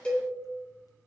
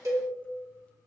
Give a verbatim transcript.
(no speech)